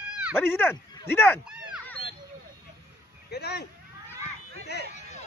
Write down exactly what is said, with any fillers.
Balik Zidane. Zidane. Kedang.